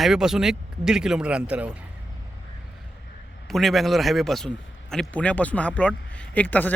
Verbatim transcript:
हायवेपासून एक दीड किलोमीटर अंतरावर, पुणे बँगलोर हायवेपासून. आणि पुण्यापासून हा प्लॉट एक तासाच्या